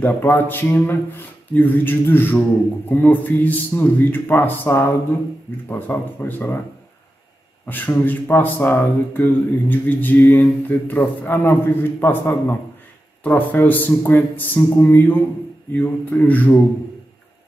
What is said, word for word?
da platina e o vídeo do jogo, como eu fiz no vídeo passado. Vídeo passado foi, será? Acho que foi no vídeo passado que eu dividi entre troféus. Ah, não, foi no vídeo passado não. Troféu cinquenta e cinco mil e o, o jogo.